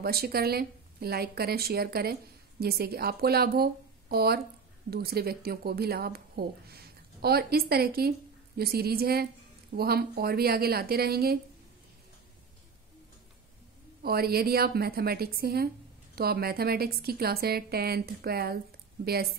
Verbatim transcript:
अवश्य कर लें, लाइक करें, शेयर करें, जिससे कि आपको लाभ हो और दूसरे व्यक्तियों को भी लाभ हो। और इस तरह की जो सीरीज है वो हम और भी आगे लाते रहेंगे। और यदि आप मैथमेटिक्स से हैं तो आप मैथमेटिक्स की क्लासें टेंथ, ट्वेल्थ, बीएससी